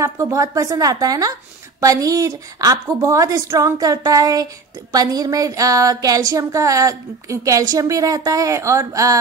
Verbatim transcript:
आपको बहुत पसंद आता है ना। पनीर आपको बहुत स्ट्रॉन्ग करता है, पनीर में कैल्शियम का कैल्शियम भी रहता है और आ,